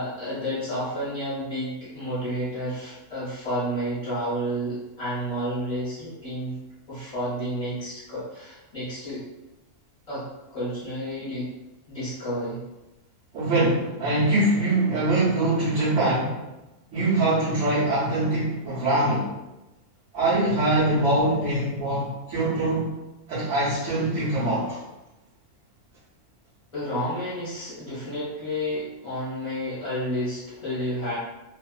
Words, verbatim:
Uh, that's often a big motivator f- uh, for my travel. I'm always looking for the next co- next uh, culinary di- discovery. Well, and if you ever go to Japan, you have to try authentic ramen. I had a bowl in Wa- Kyoto that I still think about. Ramen is definitely on my uh, list. Uh, You had